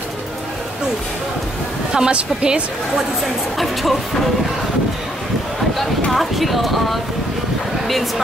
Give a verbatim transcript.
Two. How much per piece? forty cents. I've tofu. I got half kilo of bean sprouts.